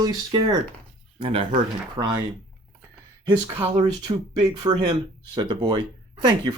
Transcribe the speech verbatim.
really scared, and I heard him crying. "His collar is too big for him," said the boy. "Thank you for